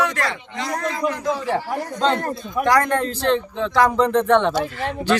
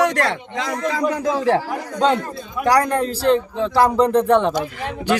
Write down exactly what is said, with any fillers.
द्या काम बंद होऊ द्या बंद काय नाही विषय काम बंदच झाला पाहिजे. जी